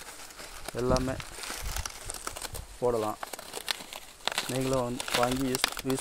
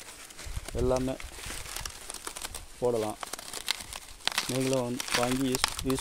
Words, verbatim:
எல்லாமே போடலாம். நீங்களும் வாங்கி யூஸ் யூஸ்